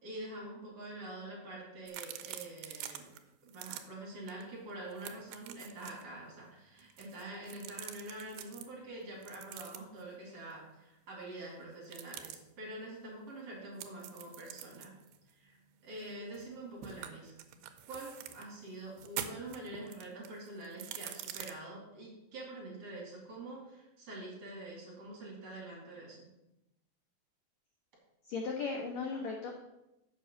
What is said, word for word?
y dejamos un poco de lado la parte eh, más profesional, que por alguna razón estás acá, o sea, estás en esta reunión ahora mismo porque ya aprobamos todo lo que sea habilidades profesionales, pero necesitamos conocerte un poco más como persona. Eh, decime un poco, Alanis, ¿cuál ha sido uno de los mayores retos personales que has superado y qué aprendiste de eso? ¿Cómo saliste de eso? ¿Cómo saliste adelante de eso? Siento que uno de los retos